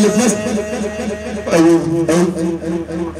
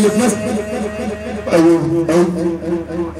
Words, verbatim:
ايوه ايوه